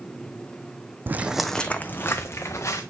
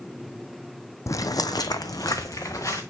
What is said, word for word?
(no speech)